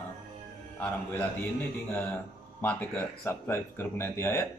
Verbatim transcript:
ආරම්භ වෙලා තියෙන්නේ. ඉතින් මාත් එක්ක subscribe කරපු නැති අය